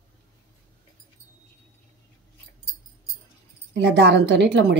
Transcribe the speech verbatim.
ఇలా దారంతోనే ఇట్లా ముడి